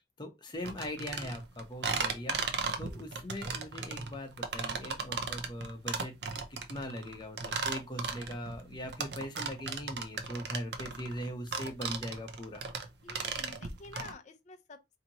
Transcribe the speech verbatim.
तो same idea है आपका, बहुत बढ़िया। तो उसमें मुझे एक बात बताइए, मतलब बजट कितना लगेगा? मतलब एक घोंसले का, या फिर पैसे लगेंगे ही नहीं, जो घर पे चीज़ें हैं उससे ही बन जाएगा पूरा? हुँ, देखिए ना इसमें सब